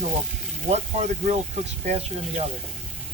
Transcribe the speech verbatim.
What part of the grill cooks faster than the other?